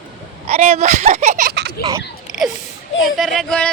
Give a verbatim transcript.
अरे खतरनाक गोळा